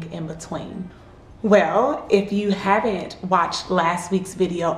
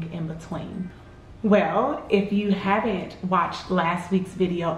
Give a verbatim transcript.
in between. Well, if you haven't watched last week's video